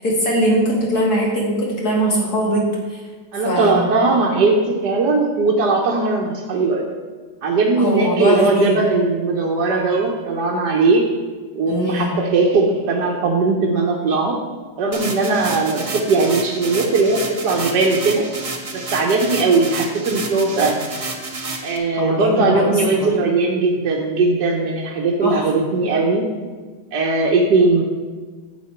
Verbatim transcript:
تتسلي، ممكن تطلعي مع عيلتك، ممكن تطلعي مع صحابك. ف انا طلعتها مع عيلتي فعلا، وطلعتها مره مع اصحابي برضه. عجبني هو هناك موضوع اللي هو جبل جميل. المدورة دوت، طلعنا عليه. وهم حتى تمام. خافوا، بس انا حبيت ان انا اطلعه، رغم ان انا ما بحب يعني مش من الناس اللي هي بتطلع جبال وكده. بس عجبني قوي، حسيت ان هو فعلا. آه هو برضه جميل عجبني وادي الصراحة. الريان جدا جدا، من الحاجات اللي تحفة. عجبتني قوي. آه ايه تاني؟